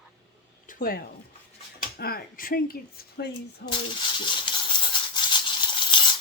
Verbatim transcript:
twelve. All right, trinkets, please, Holy Spirit.